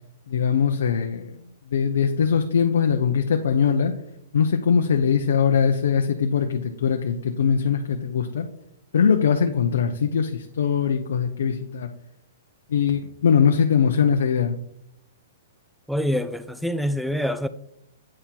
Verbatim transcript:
digamos, eh, de, de- de esos tiempos de la conquista española. No sé cómo se le dice ahora a ese, a ese tipo de arquitectura que, que tú mencionas que te gusta, pero es lo que vas a encontrar, sitios históricos de qué visitar. Y bueno, no sé si te emociona esa idea. Oye, me fascina esa idea. O sea,